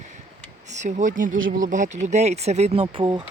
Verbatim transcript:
Сьогодні дуже було багато людей, і це видно по